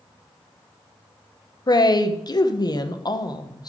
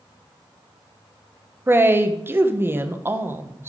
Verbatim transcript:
Pray give me an alms.